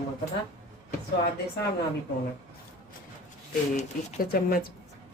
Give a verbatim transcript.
ਨਮਕ ਦਾ ਸਵਾਦ ਦੇ ਹਿਸਾਬ ਨਾਲ ਹੀ ਪਾਉਣਾ ਤੇ ਇੱਕ ਚਮਚ